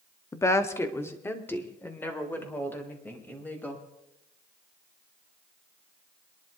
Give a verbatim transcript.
The basket was empty and never would hold anything illegal.